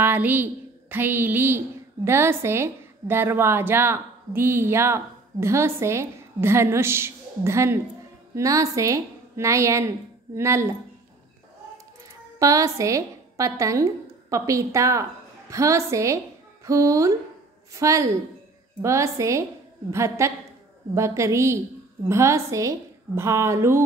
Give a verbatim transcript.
थाली, थैली। द से दरवाजा, दिया। ध से धनुष, धन। न से नयन, नल। प से पतंग, पपीता। फ से फूल, फल। ब से बतख, बकरी। भ से भालू।